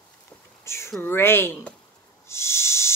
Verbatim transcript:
train. Shh.